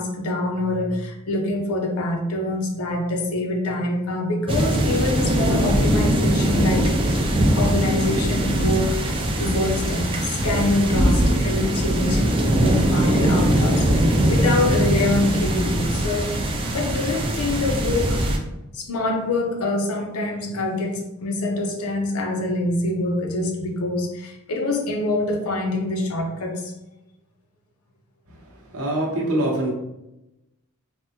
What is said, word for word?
task down or looking for the patterns that uh, save time uh, because even small optimization like organization before before scanning past will change the final outcomes without relying on creativity. So, but good thing the book smart work uh, sometimes uh, gets misunderstood as a lazy work just because it was involved finding the shortcuts. Uh, people often